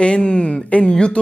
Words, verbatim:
en, en YouTube.